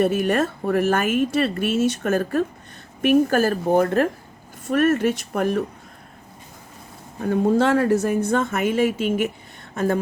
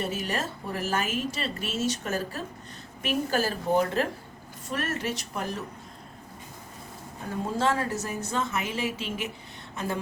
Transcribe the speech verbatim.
சரியில் ஒரு light greenish கலருக்கு pink colour border, full rich பல்லு. அந்த முந்தான டிசைன்ஸ் தான் ஹைலைட்டிங்கே. அந்த